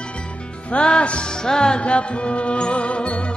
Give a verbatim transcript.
θα σ' αγαπώ.